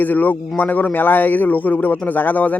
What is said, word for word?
লোক মনে করো মেলা হয়ে গেছে, লোকের উপরে বর্তমানে জায়গা দেওয়া যায়।